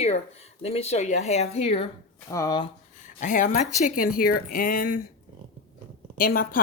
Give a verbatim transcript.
Here, let me show you. I have here, uh, I have my chicken here in, in my pot.